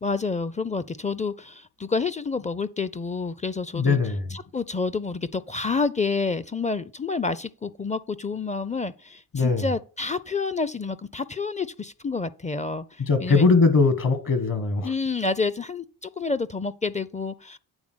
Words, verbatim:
맞아요. 그런 것 같아요. 저도 누가 해 주는 거 먹을 때도 그래서 저도 네네. 자꾸 저도 모르게 더 과하게 정말, 정말 맛있고 고맙고 좋은 마음을 네. 진짜 다 표현할 수 있는 만큼 다 표현해 주고 싶은 것 같아요. 진짜 왜냐면 배부른데도 다 먹게 되잖아요. 음 맞아요. 한 쪼끔이라도 더 먹게 되고